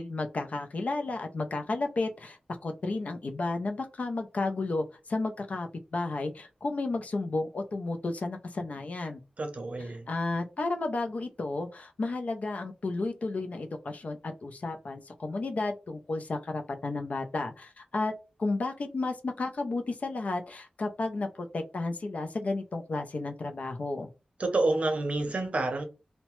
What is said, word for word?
magkakakilala at magkakalapit, takot rin ang iba na baka magkagulo sa magkakapitbahay kung may magsumbong o tumutol sa nakasanayan. Totoo yan. At para mabago ito, mahalaga ang tuloy-tuloy na edukasyon at usapan sa komunidad tungkol sa karapatan ng bata at kung bakit mas makakabuti sa lahat kapag naprotektahan sila sa ganitong klase ng trabaho. Totoo ngang minsan parang